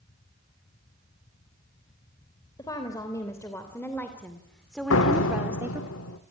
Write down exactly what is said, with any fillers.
The farmers all knew Mister Watson and liked him, so when Jenny rose, they